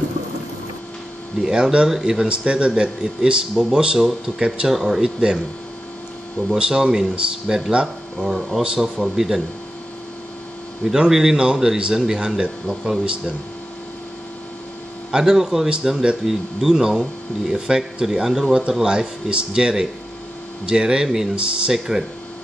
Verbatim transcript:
The elder even stated that it is boboso to capture or eat them. Boboso means bad luck or also forbidden. We don't really know the reason behind that local wisdom. Other local wisdom that we do know, the effect to the underwater life is jere. Jere means sacred.